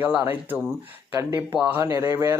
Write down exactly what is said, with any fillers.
அனைத்தும் கண்டிப்பாக நிறைவேற